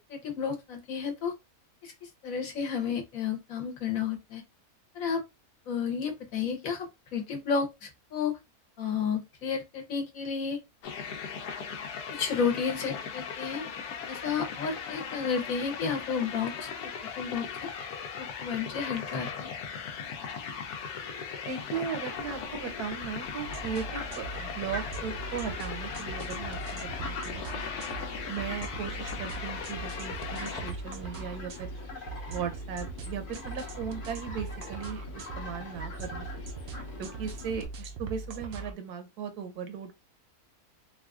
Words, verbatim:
Creative blocks आते हैं तो किस किस तरह से हमें अ, काम करना होता है। और आप अ, ये बताइए क्या आप क्रिएटिव ब्लॉक्स को क्लियर करने के लिए कुछ रूटीन सेट करते हैं? ऐसा और क्या-क्या करते हैं कि आप वो ब्लॉक्स क्रिएटिव ब्लॉक्स हैं, आपके माइंड से हट जाते हैं? देखिए, अगर मैं आपको बताऊँ ना तो क्रिएटिव ब्लॉक को हटाने के लिए अगर मैं आपको बताऊँ तो मैं कोशिश करती हूँ कि जैसे कि सोशल मीडिया या फिर व्हाट्सएप या फिर मतलब फ़ोन का ही बेसिकली इस्तेमाल ना करूँ, क्योंकि इससे सुबह-सुबह हमारा दिमाग बहुत ओवरलोड